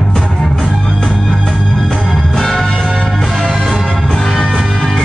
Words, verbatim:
(no speech)